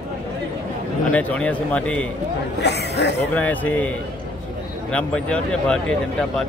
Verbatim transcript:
અને ચોર્યાસીમાંથી ઓગણએંસી ગ્રામ પંચાયત છે ભારતીય જનતા પાર્ટી